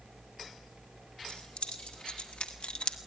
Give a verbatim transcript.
(no speech)